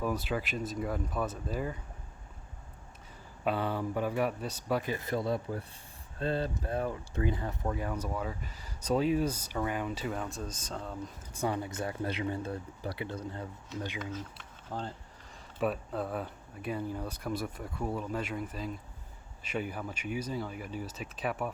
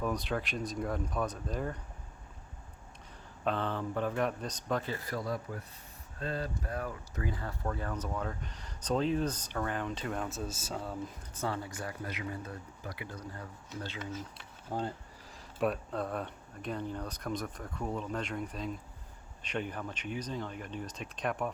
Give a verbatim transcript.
Follow instructions, you can go ahead and pause it there. Um, but I've got this bucket filled up with uh, about three and a half, four gallons of water. So I'll use around two ounces. Um, it's not an exact measurement. The bucket doesn't have measuring on it. But uh, again, you know, this comes with a cool little measuring thing to show you how much you're using. All you gotta do is take the cap off.